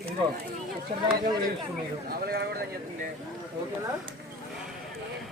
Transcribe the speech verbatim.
ఓకేనా?